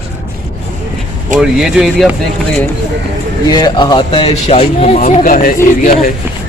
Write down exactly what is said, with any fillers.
और ये जो एरिया आप देख रहे हैं ये अहाता है शाही हमाम का है एरिया है।